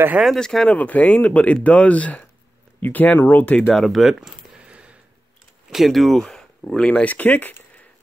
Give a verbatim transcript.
The hand is kind of a pain, but it does, you can rotate that a bit. You can do really nice kick,